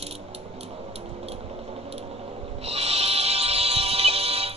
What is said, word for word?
(no speech)